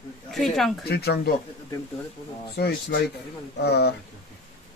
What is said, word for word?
Tree trunk. Tree trunk do. So it's like uh,